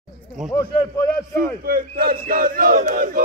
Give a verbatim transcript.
Może polecaj! Super,